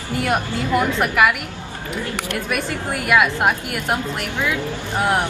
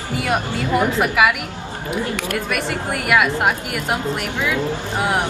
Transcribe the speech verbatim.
Nihon Sakari. It's basically, yeah, sake. It's unflavored. Um,